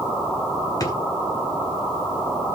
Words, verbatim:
(no speech)